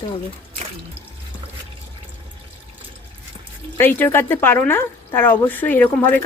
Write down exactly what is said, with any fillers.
কাটতে হবে। এইটার কাটতে পারো না তারা অবশ্যই এরকম ভাবে